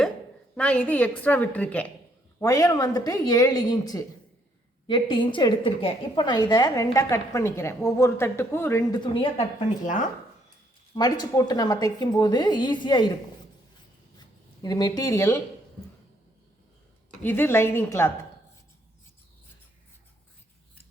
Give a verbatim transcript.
நான் இது எக்ஸ்ட்ரா விட்டுருக்கேன். ஒயர் வந்துட்டு ஏழு இன்ச்சு எட்டு இன்ச்சு எடுத்திருக்கேன். இப்போ நான் இதை ரெண்டாக கட் பண்ணிக்கிறேன். ஒவ்வொரு தட்டுக்கும் ரெண்டு துணியாக கட் பண்ணிக்கலாம். மடித்து போட்டு நம்ம தைக்கும்போது ஈஸியாக இருக்கும். இது மெட்டீரியல், இது லைனிங் கிளாத்.